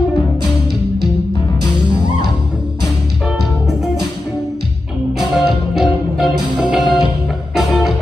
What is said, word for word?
(no speech)